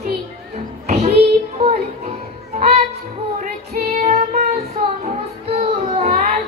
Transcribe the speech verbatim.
See people at Forte Amazon was the